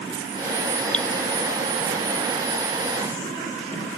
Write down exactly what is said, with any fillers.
(no speech)